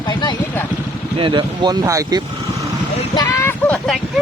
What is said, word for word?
ไปไหนอีกล่ะเนี่ยเดี๋ยววนถ่ายคลิป